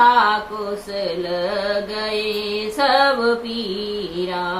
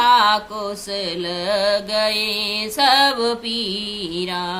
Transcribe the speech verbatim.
कौशल गए सब पीरा।